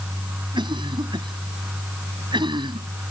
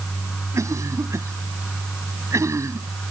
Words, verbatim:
(no speech)